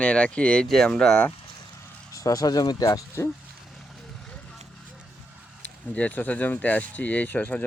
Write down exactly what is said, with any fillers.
রাখি। এই যে আমরা শশা জমিতে আসছি, যে শশা জমিতে আসছি এই শশা